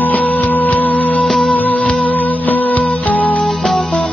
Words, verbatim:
(no speech)